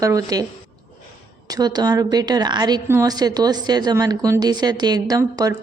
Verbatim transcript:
કરવું તે। જો તમારું બેટર આ રીતનું હશે તો જ તે તમારી ગુંદી છે તે એકદમ પરફેક્ટ